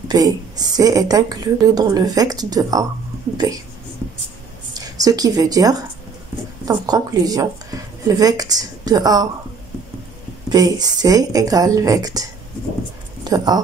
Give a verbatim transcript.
B, C est inclus dans le vecteur de A, B. Ce qui veut dire, en conclusion, le vecteur de A, B, C égale le vecteur de A,